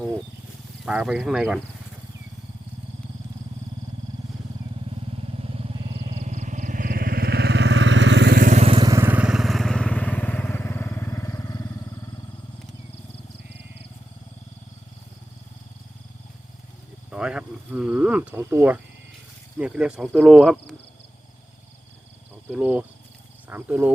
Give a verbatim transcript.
เอาปลาไปข้างในก่อนร้อยครับหืมสองตัวเนี่ยเขาเรียกสองตัวโลครับสองตัวโลสามตัวโล